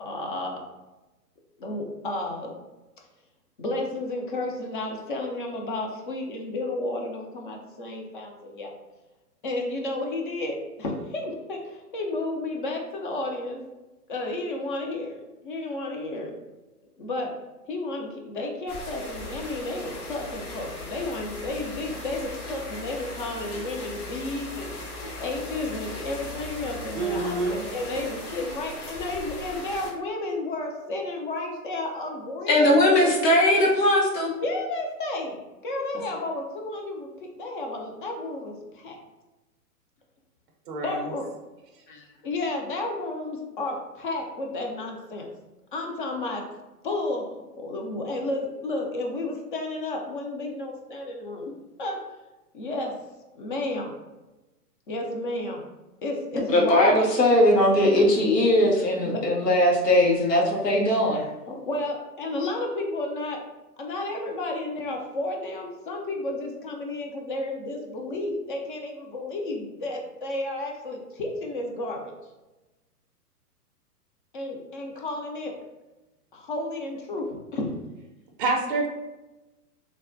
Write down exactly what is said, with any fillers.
uh, uh, blessings and curses. I was telling him about sweet and bitter water don't come out the same fountain yet. And you know what he did? he, he moved me back to the audience. Uh, he didn't want to hear it. He didn't want to hear it. But he wanted to keep, they kept talking. I mean, they were cussing folks. They wanted, they, they, they were cussing. They were calling the women beasts and atheists and everything else. And, and they were sitting right, and, they, and their women were sitting right there agreeing. And the women stayed, Apostle? Yeah, they stayed. Girl, they have over two hundred people. They have a, that room is packed. That room, yeah, their rooms are packed with that nonsense. I'm talking about full. And look, look, if we were standing up, wouldn't be no standing room. Yes, ma'am. Yes, ma'am. It's, it's the Bible says they're going to get itchy ears in, in the last days, and that's what they're doing. Well, and a lot of people are not, not everybody in there are for them. Some people are just coming in because they're in disbelief. They can't even believe that they are actually teaching this garbage and, and calling it holy and true. Pastor?